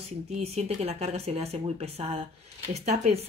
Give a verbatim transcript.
sin ti, siente que la carga se le hace muy pesada. Está pensando